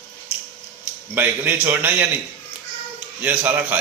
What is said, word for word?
भाई के लिए छोड़ना या नहीं? ये सारा खा